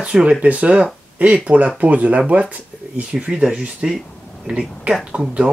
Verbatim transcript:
sur épaisseur. Et pour la pose de la boîte, il suffit d'ajuster les quatre coupes d'angle.